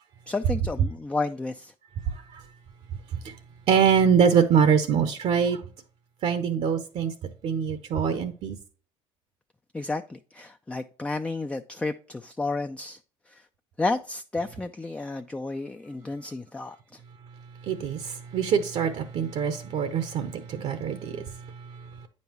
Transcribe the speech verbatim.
something to unwind with. And that's what matters most, right? Finding those things that bring you joy and peace. Exactly. Like planning that trip to Florence. That's definitely a joy inducing thought. It is. We should start a Pinterest board or something to gather ideas.